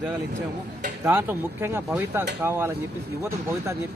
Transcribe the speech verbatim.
ఉద్యోగాలు ఇచ్చాము. దాంట్లో ముఖ్యంగా భవిత కావాలని చెప్పేసి యువతకు భవిత అని చెప్పి